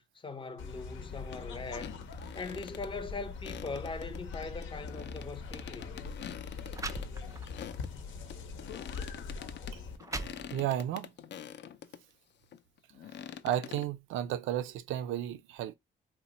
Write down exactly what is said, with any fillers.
Some are blue, some are red, and these colors help people identify the kind of the bus quickly. Yeah, I know. I think uh, the color system very help.